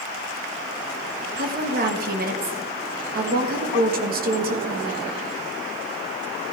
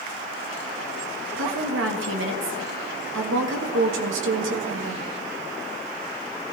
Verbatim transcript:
Hovering around a few minutes. I won't have all drawn stew until evening.